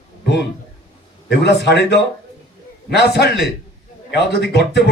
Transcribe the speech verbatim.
ভুল, এগুলা ছাড়ি দাও, না ছাড়লে কেউ যদি গর্তে